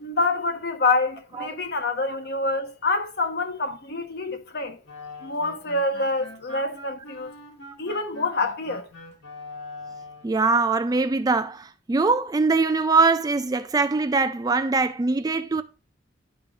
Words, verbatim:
That would be wild. Maybe in another universe, I'm someone completely different. More fearless, less confused, even more happier. Yeah, or maybe the you in the universe is exactly that one that needed to